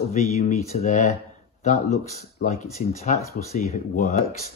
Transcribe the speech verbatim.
V U meter there. That looks like it's intact. We'll see if it works.